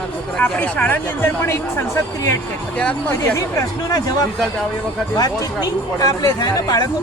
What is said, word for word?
આપણી શાળાની અંદર પણ એક સંસદ ક્રિએટ કરી, એ પ્રશ્નોના જવાબ વાતચીતની આપલે થાય ને બાળકો